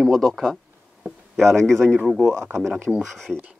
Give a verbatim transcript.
imodoka yarangiza nyirugo akamera nk'umushoferi